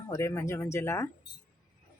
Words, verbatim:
ஒரே மஞ்சள் மஞ்சளாக